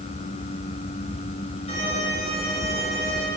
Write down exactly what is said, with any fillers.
(no speech)